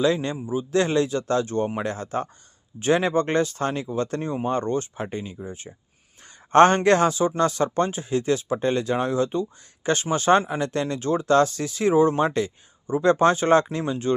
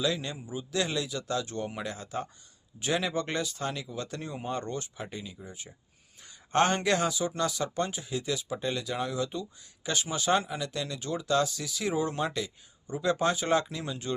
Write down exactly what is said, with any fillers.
લઈને મૃતદેહ લઈ જતા જોવા મળ્યા હતા, જેને પગલે સ્થાનિક વતનીઓમાં રોષ ફાટી નીકળ્યો છે। આ અંગે હાંસોટના સરપંચ હિતેશ પટેલે જણાવ્યું હતું કે સ્મશાન અને તેને જોડતા સીસી રોડ માટે રૂપિયા પાંચ લાખની મંજૂરી